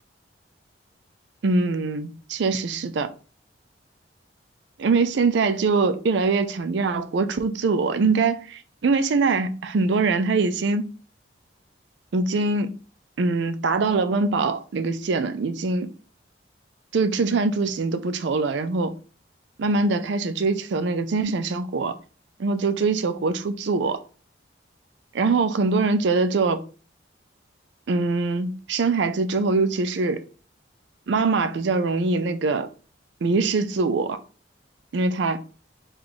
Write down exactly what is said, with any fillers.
嗯，确实是的，因为现在就越来越强调活出自我，应该，因为现在很多人他已经已经嗯达到了温饱那个线了，已经就是吃穿住行都不愁了，然后慢慢的开始追求那个精神生活，然后就追求活出自我，然后很多人觉得就嗯生孩子之后，尤其是妈妈比较容易那个迷失自我，因为她